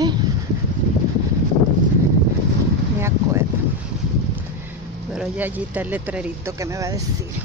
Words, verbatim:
Me acuerdo. Pero ya allí está el letrerito que me va a decir.